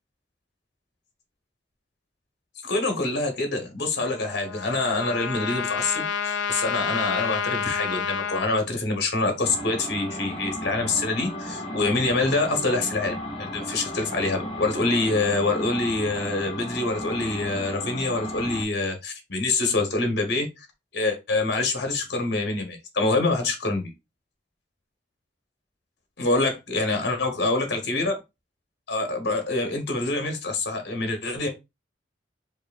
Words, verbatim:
الكوره كلها كده. بص هقول لك على حاجه، انا انا ريال مدريد متعصب، بس انا انا انا بعترف بحاجه قدام الكوره. انا بعترف ان برشلونه اقوى سكواد في في في في العالم السنه دي، ويمين يامال ده افضل لاعب في العالم، يعني ده مفيش اختلاف عليها بقى. ولا تقول لي آه، ولا تقول لي آه، بدري، ولا تقول لي آه، رافينيا، ولا تقول لي آه، فينيسيوس، ولا تقول لي مبابي. آه، آه، معلش ما حدش يقارن بيمين يامال كموهبه، ما حدش يقارن بيه. بقول لك يعني انا اقول لك على الكبيره. آه، آه، انتوا من غير يمين تتأثر- من غير